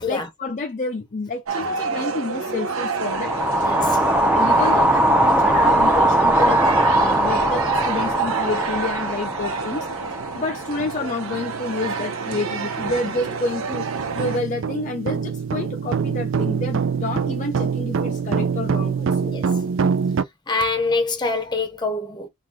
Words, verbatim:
Like Yeah. for that, they like children are going to use cell phones for that. Even though that teacher have intention to like uh, make the students think creatively and write those things, but students are not going to use that creativity. They're just going to google the thing and they're just going to copy that thing. They're not even checking if it's correct or wrong also. Yes. And next I'll take a